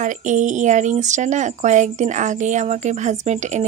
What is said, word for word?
আর এই ইয়াররিংসটা না কয়েকদিন আগেই আমাকে হাজবেন্ড এনে